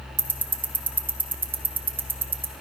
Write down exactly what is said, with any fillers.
(no speech)